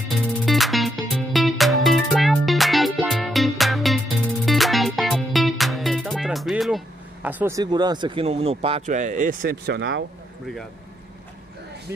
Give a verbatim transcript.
Estamos tranquilos. A sua segurança aqui no, no pátio é excepcional. Obrigado.